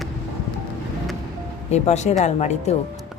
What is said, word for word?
এপাশের আলমারিতেও